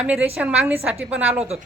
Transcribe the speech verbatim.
आम्ही रेशन मागणीसाठी पण आलो होतो.